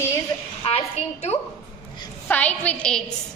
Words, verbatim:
He is asking to fight with AIDS.